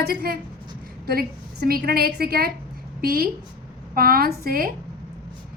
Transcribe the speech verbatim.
है तो समीकरण एक से क्या है, p पाँच से